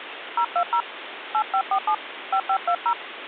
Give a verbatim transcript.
(no speech)